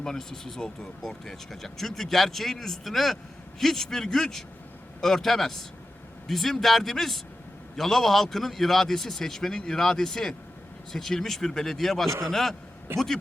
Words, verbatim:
Manisutsuz olduğu ortaya çıkacak. Çünkü gerçeğin üstünü hiçbir güç örtemez. Bizim derdimiz Yalova halkının iradesi, seçmenin iradesi. Seçilmiş bir belediye başkanı bu tip